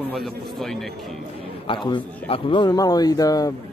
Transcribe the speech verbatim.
Valjda postoji neki... Ako bi, ako bi mogli malo i da